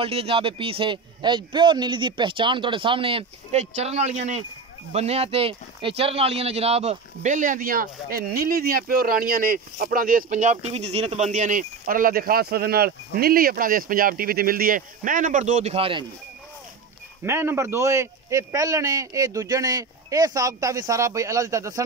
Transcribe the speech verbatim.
Quality जनाब piece है pure नीली की पहचान थोड़े सामने है। ये चरण वालियां ने बन्निया ते ये चरण वालियां ने जनाब बेलियां दियां ये नीली दियां प्योर रानियां ने अपना देश पंजाब टीवी की जीनत बनदियां ने और अल्लाह दे खास फजल नाल नीली अपना देश पंजाब टीवी ते मिलदी है। मैं नंबर दो दिखा रहा जी, मैं नंबर दो है ये पहले ने ये दूजे ने ये साबता भी सारा भाई अल्लाह दी तरफ